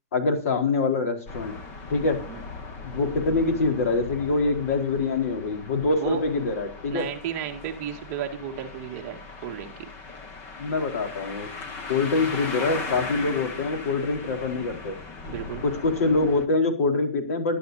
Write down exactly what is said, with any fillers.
अगर सामने वाला रेस्टोरेंट, ठीक है, वो कितने की चीज दे रहा है, जैसे कि कोई एक वेज बिरयानी हो गई, वो दो सौ रुपए की दे रहा है, ठीक है, नाइन्टी नाइन पे बीस रुपए वाली बोतल पूरी दे रहा है कोल्ड ड्रिंक की। मैं बताता हूँ, कोल्ड ड्रिंक फ्री दे रहा है। काफी लोग होते हैं वो कोल्ड ड्रिंक प्रेफर नहीं करते, बिल्कुल कुछ कुछ लोग होते हैं जो कोल्ड ड्रिंक पीते हैं, बट